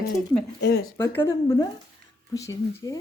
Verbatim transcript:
Erkek evet. mi? Evet. Bakalım buna. Bu şirince